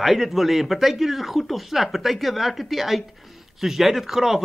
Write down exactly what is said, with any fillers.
hy dit wil hê. Partykeer is dit goed of sleg, partykeer werk dit nie uit soos jy dit graag